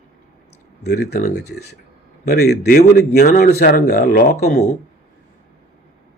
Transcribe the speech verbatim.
వెరితనంగా చేశాడు. మరి దేవుని జ్ఞానానుసారంగా లోకము